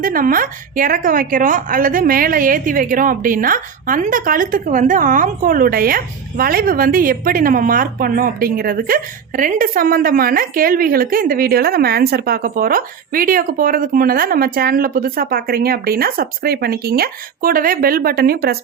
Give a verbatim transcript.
வந்து நம்ம இறக்க வைக்கிறோம் அல்லது மேலே ஏற்றி வைக்கிறோம் அப்படின்னா அந்த கழுத்துக்கு வந்து ஆம்கோலுடைய வளைவு வந்து எப்படி நம்ம மார்க் பண்ணோம் அப்படிங்கிறதுக்கு ரெண்டு சம்பந்தமான கேள்விகளுக்கு இந்த வீடியோவில் நம்ம ஆன்சர் பார்க்க போகிறோம். வீடியோக்கு போகிறதுக்கு முன்னே தான் நம்ம சேனலை புதுசாக பார்க்குறீங்க அப்படின்னா சப்ஸ்கிரைப் பண்ணிக்கிங்க, கூடவே பெல் பட்டனையும் ப்ரெஸ்